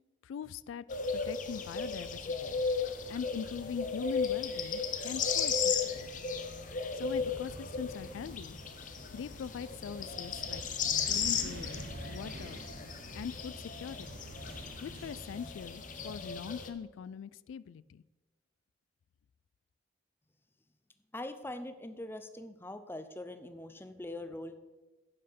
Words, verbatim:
proves that protecting biodiversity and improving human well being can coexist together. So, when ecosystems are healthy, they provide services like clean drinking, water, and food security, which are essential for long term economic stability. I find it interesting how culture and emotion play a role.